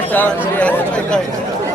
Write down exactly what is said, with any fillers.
Ciao.